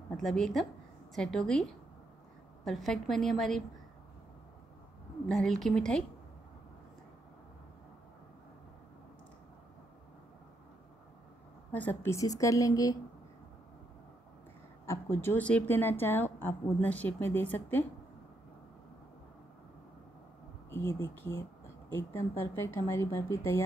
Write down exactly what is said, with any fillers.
मतलब ये एकदम सेट हो गई, परफेक्ट बनी हमारी नारियल की मिठाई। बस अब पीसीस कर लेंगे। आपको जो शेप देना चाहो आप उतना शेप में दे सकते हैं। ये देखिए एकदम परफेक्ट हमारी बर्फ़ी तैयार।